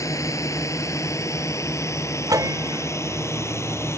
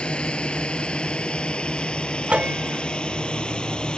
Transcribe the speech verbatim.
(no speech)